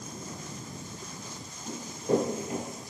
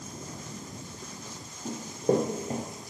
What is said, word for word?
(no speech)